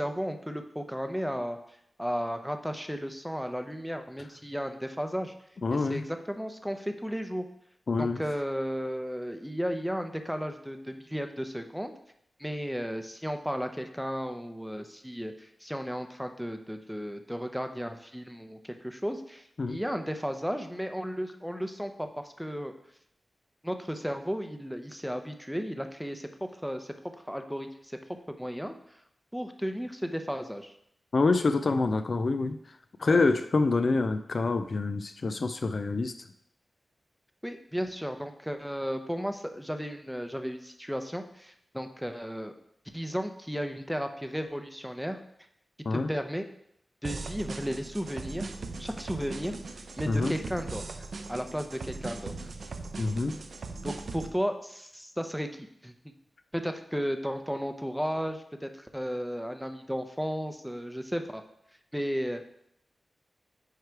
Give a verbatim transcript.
cerveau, on peut le programmer à, à rattacher le sang à la lumière, même s'il y a un déphasage. Ouais, Et c'est ouais, exactement ce qu'on fait tous les jours. ouais. Donc, euh, il y a, il y a un décalage de, de millièmes de seconde, mais euh, si on parle à quelqu'un ou euh, si, si on est en train de, de, de, de regarder un film ou quelque chose, il y Hmm. a un déphasage, mais on le, on le sent pas parce que notre cerveau, il, il s'est habitué, il a créé ses propres, ses propres algorithmes, ses propres moyens pour tenir ce déphasage. Ah oui, je suis totalement d'accord, oui, oui. Après, tu peux me donner un cas ou bien une situation surréaliste? Oui, bien sûr. Donc, euh, pour moi, ça- j'avais une, j'avais une situation. Donc, euh, disons qu'il y a une thérapie révolutionnaire qui te Ouais. permet de vivre les les souvenirs, chaque souvenir, mais de Mhm. quelqu'un d'autre, à la place de quelqu'un d'autre. Mhm. Donc, pour toi, ça serait qui? Peut-être que dans ton entourage, peut-être euh, un ami d'enfance, euh, je sais pas. Mais euh,